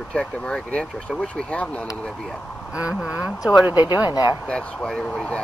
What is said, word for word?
Protect American interest, of which we have none of them yet. Mm-hmm. So what are they doing there? That's why everybody's asking.